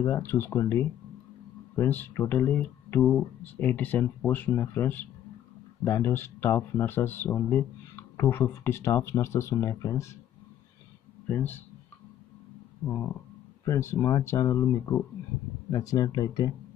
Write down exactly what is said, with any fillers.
చూసుకోండి friends. Totally two eighty seven post ఉన్నాయి friends. దాంట్లో staff nurses only two fifty staff nurses ఉన్నాయి friends. Friends friends మా channel మీకు నచ్చినట్లయితే